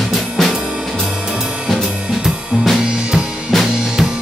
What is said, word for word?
(no speech)